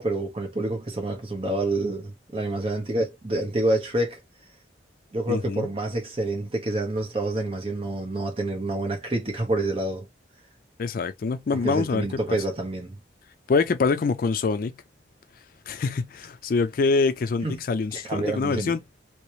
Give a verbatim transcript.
pero con el público que está más acostumbrado a la animación antigua de, antigua de Shrek, yo creo que por Ujú. más excelente que sean los trabajos de animación, no, no va a tener una buena crítica por ese lado, Exacto, no, va- porque el vamos a ver qué sentimiento pesa pasa. también. Puede que pase como con Sonic. Se vio que, que Sonic salió un- Que solo tiene cambiaron una mucho. versión.